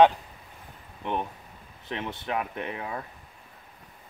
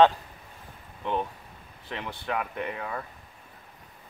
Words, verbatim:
Little shameless shot at the A R.